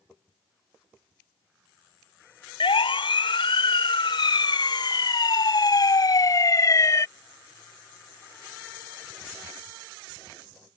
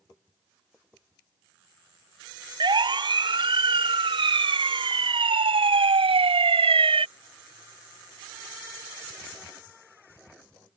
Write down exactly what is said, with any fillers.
(no speech)